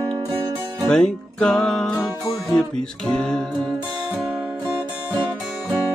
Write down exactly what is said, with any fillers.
Thank God for Hippie's kiss.